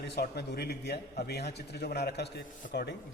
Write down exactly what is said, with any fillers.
Short में दूरी लिख दिया है। अभी यहाँ चित्र जो बना रखा है उसके अकॉर्डिंग